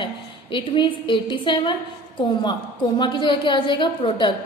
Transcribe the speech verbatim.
it means eighty seven comma, coma की जगह क्या आ जाएगा प्रोडक्ट,